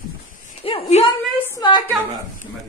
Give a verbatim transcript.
Uyanmıyorsun Hakan.